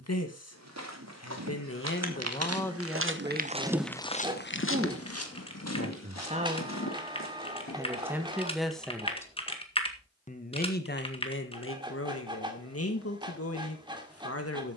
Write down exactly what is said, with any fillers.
This has been the end of all the Everglades Land. Heading south has attempted the ascent. Many times been Lake Rodeo, unable to go any farther with